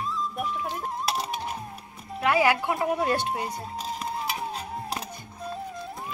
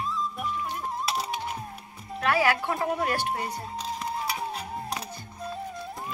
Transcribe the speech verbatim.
দশটা খাবি প্রায় এক ঘন্টা মতো রেস্ট পেয়েছে।